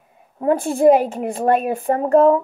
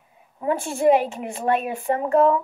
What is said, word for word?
Once you do that, you can just let your thumb go.